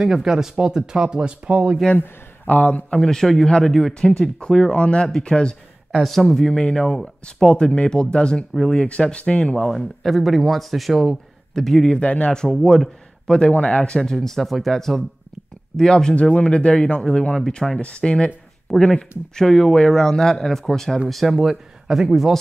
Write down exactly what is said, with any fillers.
I think I've got a spalted top Les Paul again. Um, I'm going to show you how to do a tinted clear on that because, as some of you may know, spalted maple doesn't really accept stain well, and everybody wants to show the beauty of that natural wood, but they want to accent it and stuff like that. So the options are limited there. You don't really want to be trying to stain it. We're going to show you a way around that, and of course how to assemble it. I think we've also